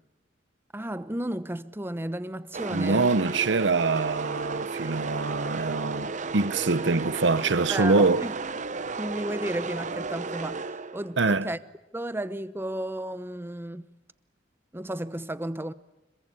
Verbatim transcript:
Ah, non un cartone No, d'animazione? non c'era fino a X tempo fa, c'era Eh, solo... non mi vuoi dire fino a che tempo fa? O- ok, Eh, allora dico, mm, non so se questa conta come